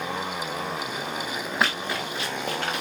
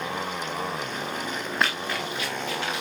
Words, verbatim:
(no speech)